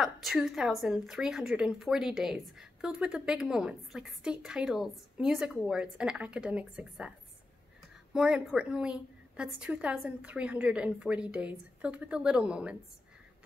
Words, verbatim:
About two thousand three hundred forty days filled with the big moments like state titles, music awards, and academic success. More importantly, that's two thousand three hundred forty days filled with the little moments,